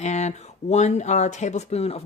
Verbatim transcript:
and one uh, tablespoon of